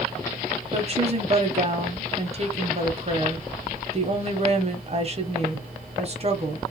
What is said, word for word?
By choosing but a gown, and taking but a prayer, the only raiment I should need, I struggle